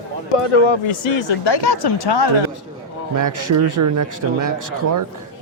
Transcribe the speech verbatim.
But what we see is that they got some talent. Max Scherzer next to Max Clark.